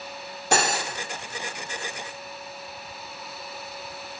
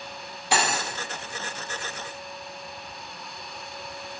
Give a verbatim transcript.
(no speech)